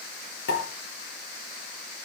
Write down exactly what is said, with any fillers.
(no speech)